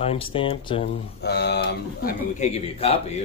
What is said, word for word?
timestamped and... Um, I mean, we can't give you a copy.